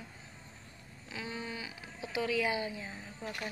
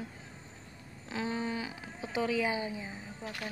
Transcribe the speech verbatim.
hmm, tutorialnya. Aku akan